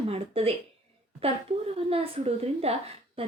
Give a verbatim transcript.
ಮಾಡುತ್ತದೆ. ಕರ್ಪೂರವನ್ನು ಸುಡೋದ್ರಿಂದ